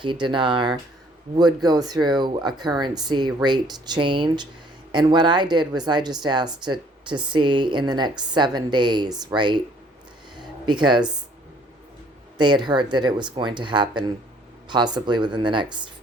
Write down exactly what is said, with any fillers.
dinar would go through a currency rate change. And what I did was I just asked to, to see in the next seven days, right? Because they had heard that it was going to happen possibly within the next